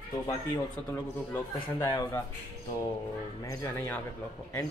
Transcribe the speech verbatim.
तो बाकी ऑल्सो तुम लोगों को ब्लॉग पसंद आया होगा, तो मैं जो है ना यहाँ पे ब्लॉग को एंड